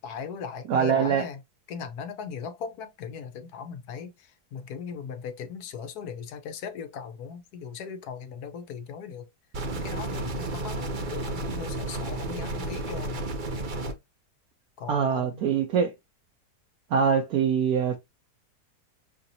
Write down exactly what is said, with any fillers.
tại với lại Gọi nghe là bảo là nha, cái ngành đó nó có nhiều góc khuất lắm, kiểu như là thỉnh thoảng mình phải mình kiểu như mình phải chỉnh sửa số liệu sao cho sếp yêu cầu nữa, ví dụ sếp yêu cầu thì mình đâu có từ chối được. Cái đó thì nó có kiểu nó hơi sợ sợ, không dám ký vô. Còn ờ, thì thế ờ, thì ờ,